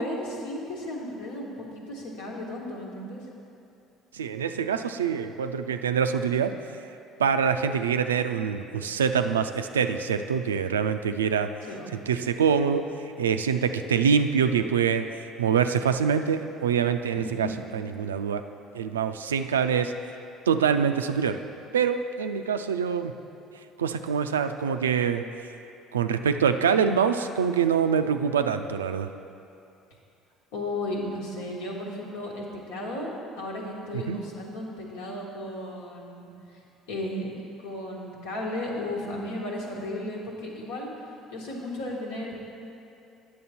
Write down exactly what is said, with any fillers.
ver sin que se enrede un poquito ese cable tonto, ¿me entiendes? Sí, en ese caso sí encuentro que tendrá su utilidad para la gente que quiera tener un, un setup más estético, ¿cierto? Que realmente quiera sentirse cómodo, eh, sienta que esté limpio, que puede moverse fácilmente. Obviamente en ese caso no hay ninguna duda, el mouse sin cable es totalmente superior. Pero en mi caso yo, cosas como esas, como que con respecto al cable, el mouse como que no me preocupa tanto, la verdad. Uy, no sé, yo por ejemplo el teclado, ahora que estoy uh-huh. usando un teclado con, eh, con cable, uf, a mí me parece horrible porque igual yo soy mucho de tener